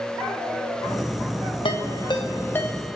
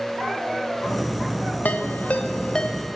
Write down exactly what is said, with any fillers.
(no speech)